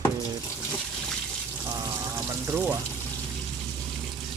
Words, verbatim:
thì uh, mình rúa